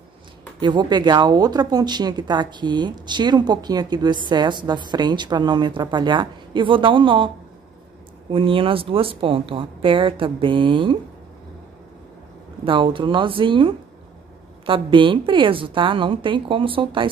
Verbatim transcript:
Eu vou pegar a outra pontinha que tá aqui, tiro um pouquinho aqui do excesso da frente pra não me atrapalhar e vou dar um nó, unindo as duas pontas, ó. Aperta bem, dá outro nozinho, tá bem preso, tá? Não tem como soltar isso.